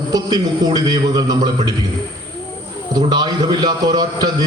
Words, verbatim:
മുപ്പത്തി മുക്കോടി നിയമങ്ങൾ നമ്മളെ പഠിപ്പിക്കുന്നു. അതുകൊണ്ട് ആയുധമില്ലാത്ത ഒരൊറ്റ